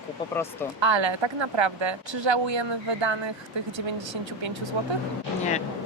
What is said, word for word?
po prostu. Ale tak naprawdę, czy żałujemy wydanych tych dziewięćdziesiąt pięć złotych? Nie.